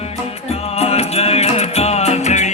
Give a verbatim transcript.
(no speech)